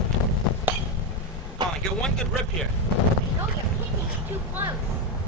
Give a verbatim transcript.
Come on, get one good rip here. I know you're hitting me too close.